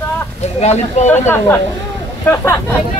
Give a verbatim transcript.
Nagagalit pa ako na.